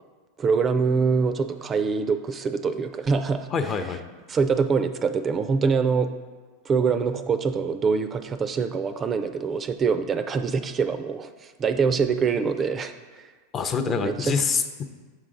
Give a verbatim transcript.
プログラムをちょっと解読するというかはいはいはい。そういったところに使ってて、もう本当にあの、プログラムのここちょっとどういう書き方してるかわかんないんだけど教えてよみたいな感じで聞けばもう大体教えてくれるので、あ、それってなんかめっちゃ、実、